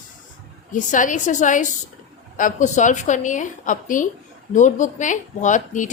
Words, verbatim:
ये सारी एक्सरसाइज आपको सॉल्व करनी है अपनी नोटबुक में बहुत नीट